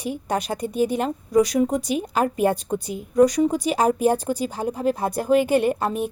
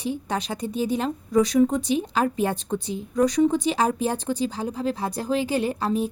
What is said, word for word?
তার সাথে দিয়ে দিলাম রসুন কুচি আর পেঁয়াজ কুচি। রসুন কুচি আর পেঁয়াজ কুচি ভালোভাবে ভাজা হয়ে গেলে আমি